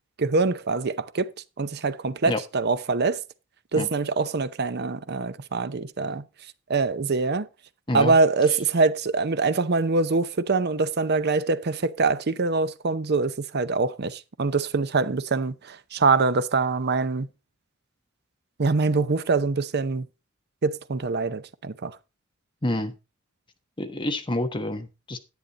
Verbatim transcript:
Gehirn quasi abgibt und sich halt komplett Ja. darauf verlässt. Das ist Ja. nämlich auch so 'ne kleine, äh, Gefahr, die ich da, äh, sehe. Mhm. Aber es ist halt äh, mit einfach mal nur so füttern und dass dann da gleich der perfekte Artikel rauskommt, so ist es halt auch nicht. Und das finde ich halt 'n bisschen schade, dass da mein ja, mein Beruf da so 'n bisschen jetzt drunter leidet einfach. Mhm. I ich vermute, dass